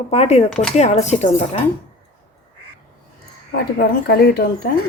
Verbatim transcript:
பாட்டி இதை கொட்டி அலசிட்டு வந்துடுறேன். பாட்டி பாருங்கள், கழுவிட்டு வந்துட்டேன்.